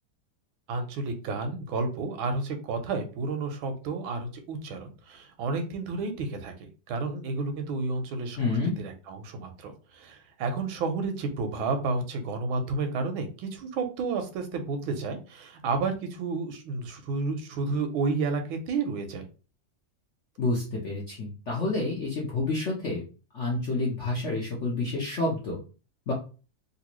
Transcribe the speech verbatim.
আঞ্চলিক গান, গল্প আর হচ্ছে কথায় পুরনো শব্দ আর হচ্ছে উচ্চারণ অনেকদিন ধরেই টিকে থাকে। কারণ এগুলো কিন্তু ওই অঞ্চলের হুম। সংস্কৃতির একটা অংশ মাত্র। এখন শহরের যে প্রভাব বা হচ্ছে গণমাধ্যমের কারণে কিছু শব্দ আস্তে, আস্তে বদলে যায়। আবার কিছু শু শুধু শুধু ওই এলাকাতেই রয়ে যায়। বুঝতে পেরেছি। তাহলে এই যে ভবিষ্যতে আঞ্চলিক ভাষার এই সকল বিশেষ শব্দ বা